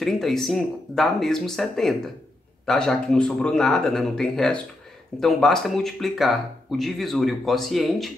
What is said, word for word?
trinta e cinco dá mesmo setenta, tá? Já que não sobrou nada, né? Não tem resto. Então, basta multiplicar o divisor e o quociente